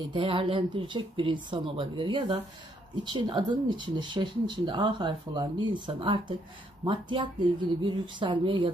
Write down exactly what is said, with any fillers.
değerlendirecek bir insan olabilir ya da için adının içinde, şehrin içinde A harfi olan bir insan artık maddiyatla ilgili bir yükselmeye ya